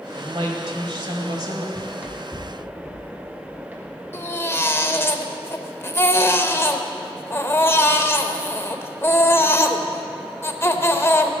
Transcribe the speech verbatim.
might teach some of us all. Oh,